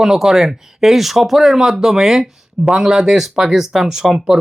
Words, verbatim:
করেন। এই সফরের মাধ্যমে বাংলাদেশ পাকিস্তান সম্পর্ক